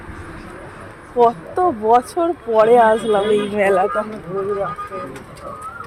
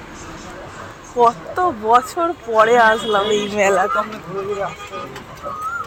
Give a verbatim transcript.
কত বছর পরে আসলাম এই মেলাটা।